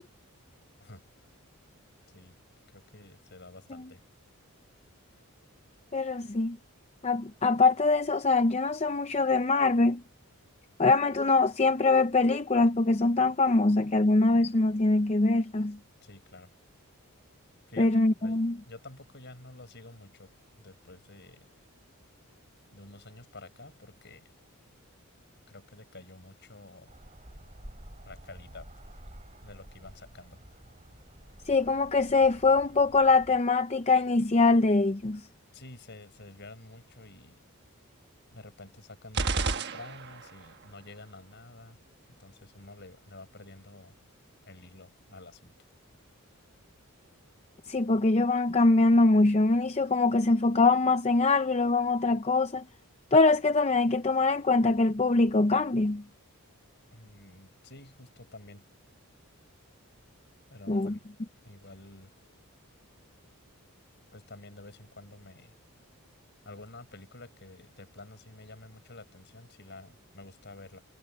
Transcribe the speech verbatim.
Sí, creo que se da bastante. Pero sí. A- aparte de eso, o sea, yo no sé mucho de Marvel. Obviamente uno siempre ve películas porque son tan famosas que alguna vez uno tiene que verlas. Sí, claro. Fíjate Pero que pues no. yo tampoco ya no lo sigo mucho después de, de unos años para acá porque creo que decayó mucho la calidad de lo que iban sacando. Sí, como que se fue un poco la temática inicial de ellos. Sí, se, se desviaron mucho y de repente sacan ideas extrañas y no llegan a nada. Entonces uno le, le va perdiendo el hilo al asunto. Sí, porque ellos van cambiando mucho. En un inicio como que se enfocaban más en algo y luego en otra cosa. Pero es que también hay que tomar en cuenta que el público cambia. Mm, sí, justo también. Pero bueno, Mm. igual pues también de vez en cuando me... Alguna película que de plano sí me llame mucho la atención, sí la, me gusta verla.